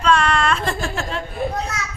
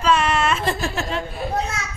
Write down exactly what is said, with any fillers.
爸。